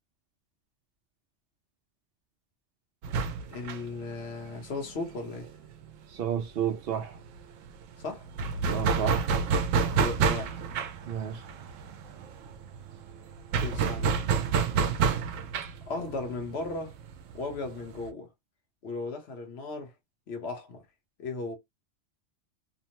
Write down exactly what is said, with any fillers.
ال- صدى الصوت ولا ايه؟ صدى الصوت صح. صح؟ اه صح. ماشي. اخضر من بره وابيض من جوه، ولو دخل النار يبقى احمر، ايه هو؟